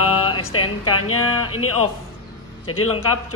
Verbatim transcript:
S T N K-nya ini off, jadi lengkap.